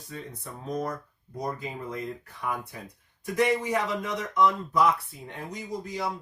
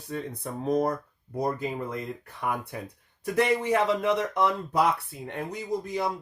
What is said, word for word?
in some more board game related content. Today we have another unboxing, and we will be um